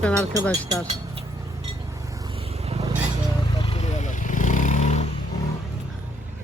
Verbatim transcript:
Arkadaşlar.